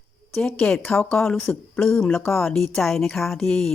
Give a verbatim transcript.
เจ๊เกดเขาก็รู้สึกปลื้มแล้วก็ดีใจนะคะที่